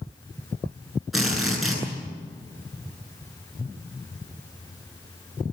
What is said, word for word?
(no speech)